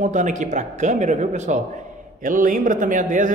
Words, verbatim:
Montando aqui para a câmera, viu, pessoal? Ela lembra também a dez